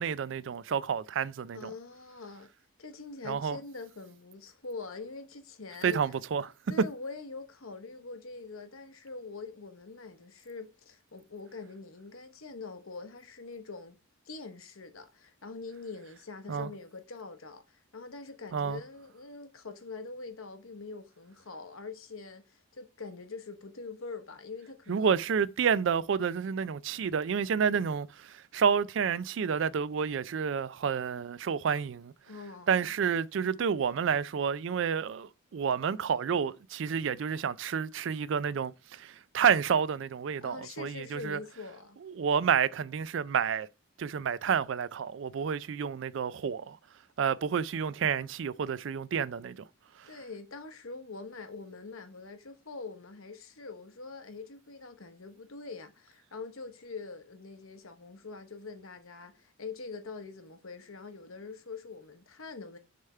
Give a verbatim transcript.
内的那种烧烤摊子那种。哦，这听起来真的很不错，因为之前非常不错。对，我也有考虑过这个，但是我我们买的是，我我感觉你应该见到过，它是那种电式的，然后你拧一下，它上面有个罩罩，然后但是感觉嗯烤出来的味道并没有很好，而且就感觉就是不对味儿吧，因为它可能如果是电的或者是那种气的，因为现在这种烧天然气的在德国也是很受欢迎，哦，但是就是对我们来说，因为我们烤肉其实也就是想吃吃一个那种炭烧的那种味道，哦，所以就是我买肯定是买就是买炭回来烤，我不会去用那个火，呃，不会去用天然气或者是用电的那种。对，当时我买我们买回来之后，我们还是我说，哎，这味道感觉不对呀，然后就去那些小红书啊，就问大家，哎，这个到底怎么回事？然后有的人说是我们炭的问题。